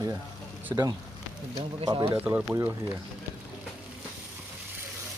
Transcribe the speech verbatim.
Ya, sedang. Sedang pakai papeda telur puyuh ya.